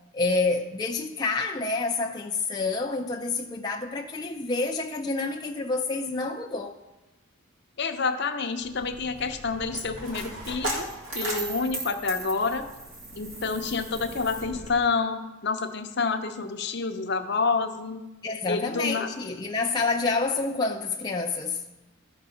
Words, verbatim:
é, dedicar, né, essa atenção e todo esse cuidado para que ele veja que a dinâmica entre vocês não mudou. Exatamente. E também tem a questão dele ser o primeiro filho, filho único até agora. Então tinha toda aquela atenção, nossa atenção, a atenção dos tios, dos avós. Exatamente. Ele... E na sala de aula são quantas crianças?